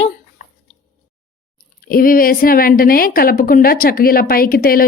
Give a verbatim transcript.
ఇవి వేసిన వెంటనే కలపకుండా చక్కగా ఇలా పైకి తేలి